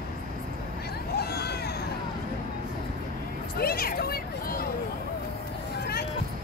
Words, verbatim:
Be there.